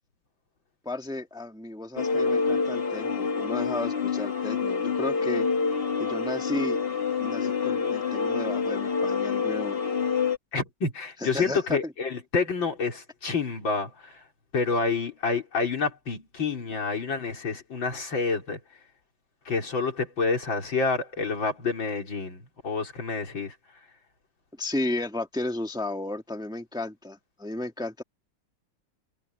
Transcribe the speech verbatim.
Parce, a mí, vos sabes que a mí me encanta el techno, no he dejado de escuchar techno. Yo creo que, que yo nací, nací con el techno debajo de mi pañal, weón. Yo siento que el tecno es chimba, pero hay, hay, hay una piquiña, hay una neces una sed que solo te puede saciar el rap de Medellín. ¿O vos qué me decís? Sí, el rap tiene su sabor, también me encanta. A mí me encanta.